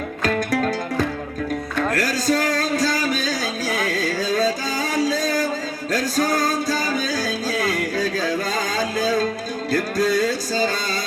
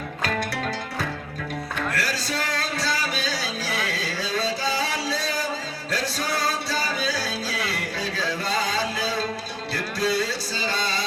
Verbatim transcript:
እርሱን ታምኜ እወጣለሁ፣ እርሱን ታምኜ እገባለሁ። ድብቅ ሥራ